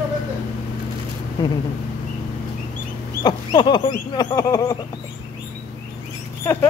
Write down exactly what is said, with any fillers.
Oh no!